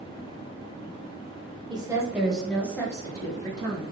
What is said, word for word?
He says there is no substitute for time.